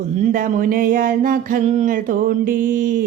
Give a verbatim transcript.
കുന്തമുനയാൽ നഖങ്ങൾ തോണ്ടി